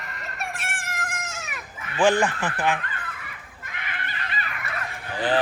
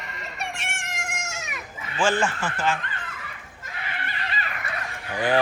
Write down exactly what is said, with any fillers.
बोल ना काय